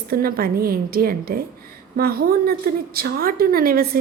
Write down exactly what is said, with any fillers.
చేస్తున్న పని ఏంటి అంటే మహోన్నతుని చాటున నివసి